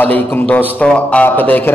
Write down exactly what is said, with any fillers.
वालेकुम दोस्तों, आप देख